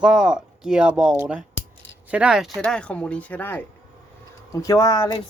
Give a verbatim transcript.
ก็เกียร์บอลนะใช้ได้ใช้ได้คอมโบนี้ใช้ได้ผมคิดว่าเล่น